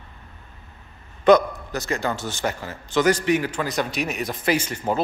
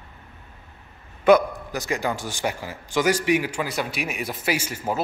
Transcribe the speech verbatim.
But let's get down to the spec on it. So this being a twenty seventeen, it is a facelift model.